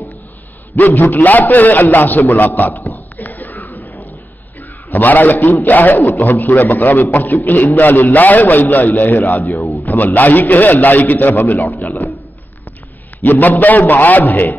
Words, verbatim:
जो झुटलाते हैं अल्लाह से मुलाकात को। हमारा यकीन क्या है, वो तो हम सूरह बकरा में पढ़ चुके हैं, इन्ना लिल्लाहि व इन्ना इलैहि राजिऊन। हम अल्लाह ही के हैं, अल्लाह ही की तरफ हमें लौट जाना है। ये मब्दा व माद है।